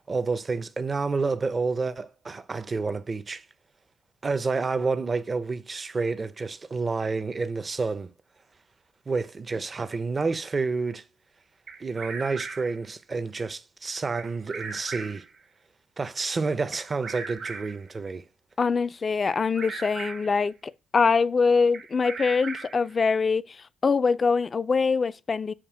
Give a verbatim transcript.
all those things. And now I'm a little bit older. I, I do want a beach. I was like, I want like a week straight of just lying in the sun with just having nice food, you know, nice drinks, and just sand and sea. That's something that sounds like a dream to me. Honestly, I'm the same. Like, I would, my parents are very, oh, we're going away, we're spending